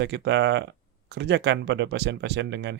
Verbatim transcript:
kita kerjakan pada pasien-pasien dengan